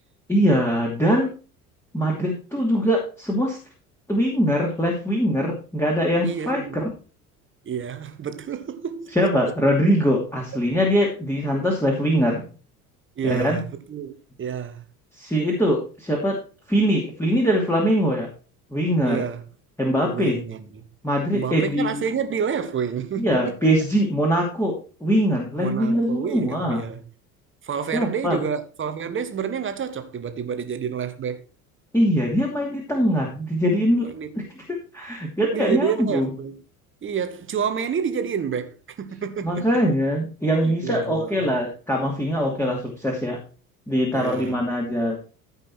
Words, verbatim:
Iya, dan Madrid tuh juga semua winger, left winger, nggak ada yang Iya, striker. iya, betul. Siapa? Rodrigo. Aslinya dia di Santos left winger, Iya, ya kan? betul. Iya, Si itu siapa? Vini, Vini dari Flamengo ya, winger. iya. Mbappe, Wing. Madrid eh Mbappe di kan aslinya di left wing. ya P S G, Monaco, winger, left winger Monaco semua. winger, ya. Valverde juga, Siapa? Valverde sebenarnya nggak cocok tiba-tiba dijadiin left back. Iya, dia main di tengah, dijadiin Main di, kan gak dijadiin left nyambung. back. Iya, Tchouaméni dijadiin back. Makanya yang bisa Iya, oke lah, Kamavinga oke lah sukses ya, ditaruh di iya, mana aja.